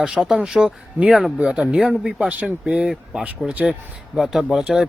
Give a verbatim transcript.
শতাংশ নিরানব্বই অর্থাৎ নিরানব্বই পার্সেন্ট পেয়ে পাশ করেছে, অর্থাৎ বলা চলে